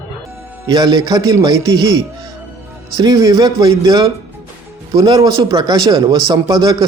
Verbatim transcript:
या लेखातील माहिती ही श्री विवेक वैद्य, पुनर्वसू प्रकाशन व संपादक